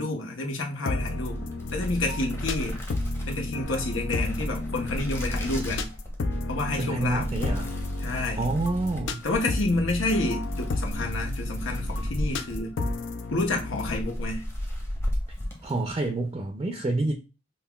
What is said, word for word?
รูปอ่ะจะมีช่างภาพไปถ่ายรูปแล้วจะมีกระทิงที่เป็นกระทิงตัวสีแดงๆที่แบบคนเขานิยมไปถ่ายรูปกันเพราะว่าให้โชคลาภใช่แต่ว่ากระทิงมันไม่ใช่จุดสำคัญนะจุดสำคัญของที่นี่คือรู้จักหอไข่มุกไหมหอไข่มุกเหรอไม่เคยได้ยิน